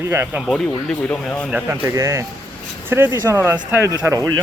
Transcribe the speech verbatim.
여기가 약간 머리 올리고 이러면 약간 되게 트레디셔널한 스타일도 잘 어울려.